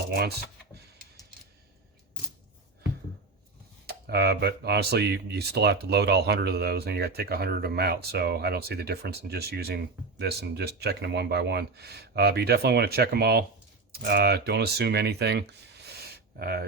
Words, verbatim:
at once. Uh, but honestly, you, you still have to load all one hundred of those, and you got to take one hundred of them out. So I don't see the difference in just using this and just checking them one by one. Uh, but you definitely want to check them all. Uh, don't assume anything. Uh,